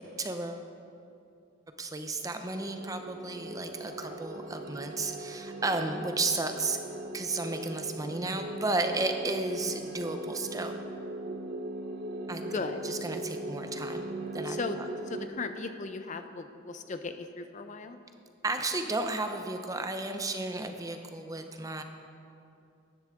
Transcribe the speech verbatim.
to re- replace that money probably like a couple of months, um, which sucks because I'm making less money now, but it is doable still. I think it's Good. just gonna take more time than I So thought. so the current vehicle you have will will still get you through for a while? I actually don't have a vehicle. I am sharing a vehicle with my